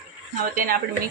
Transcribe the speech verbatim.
હવે તેને આપણે